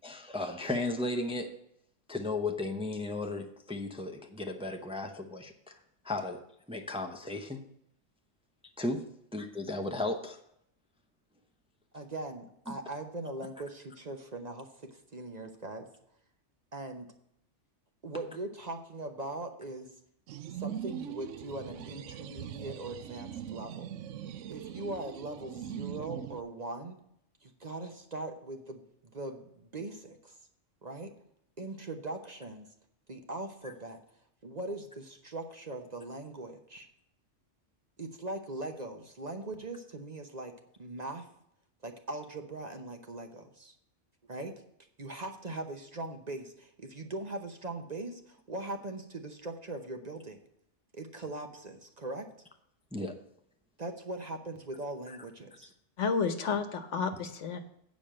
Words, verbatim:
uh, translating it to know what they mean in order for you to get a better grasp of what you, how to make conversation too? Do you think that would help? Again, I, I've been a language teacher for now sixteen years, guys. And what you're talking about is something you would do at an intermediate or advanced level. If you are at level zero or one, you gotta start with the, the basics, right? Introductions, the alphabet. What is the structure of the language? It's like Legos. Languages to me is like math, like algebra, and like Legos, right? You have to have a strong base. If you don't have a strong base, what happens to the structure of your building? It collapses, correct? Yeah. That's what happens with all languages. I was taught the opposite.